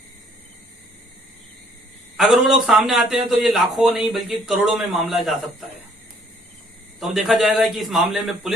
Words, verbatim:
अगर वो लोग सामने आते हैं तो ये लाखों नहीं बल्कि करोड़ों में मामला जा सकता है। तो अब देखा जाएगा कि इस मामले में पुलिस